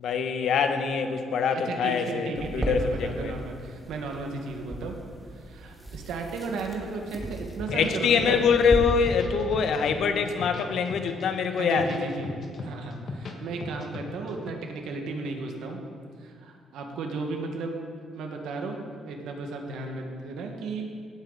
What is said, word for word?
भाई याद नहीं है, कुछ पढ़ा तो था ऐसे कंप्यूटर सब्जेक्ट में। मैं नॉर्मल सी चीज़ बोलता हूँ, स्टैटिक और डायनामिक वेबसाइट का इतना एच टी एम एल बोल रहे हो तो वो हाइपरटेक्स्ट मार्कअप लैंग्वेज उतना मेरे को याद है। हाँ, मैं एक काम करता हूँ, उतना टेक्निकलिटी में नहीं घुसता हूँ। आपको जो भी मतलब मैं बता रहा हूँ इतना बस आप ध्यान रख देना कि